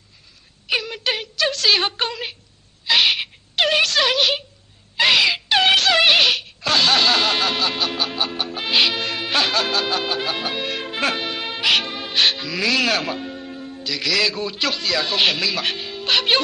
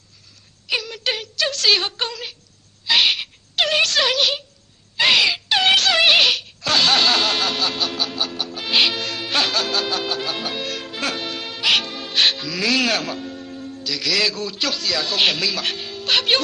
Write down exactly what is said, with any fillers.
အင်မတန်ကြောက်စရာကောင်းတယ်တလိဆန်ကြီးတလိဆန်ကြီးမင်းကမှတကယ်ကိုကြောက်စရာကောင်းတဲ့မိန်းမဘာပြော